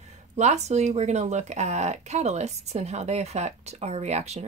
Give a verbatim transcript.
Lastly, we're going to look at catalysts and how they affect our reaction